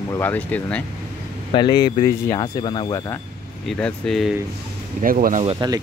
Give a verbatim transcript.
मुड़वाद station है। पहले ये ब्रिज यहाँ से बना हुआ था, इधर से इधर को बना हुआ था, लेकिन